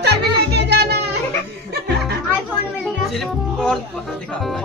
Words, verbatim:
भी लेके जाना है। आईफोन मिलेगा सिर्फ और दिखा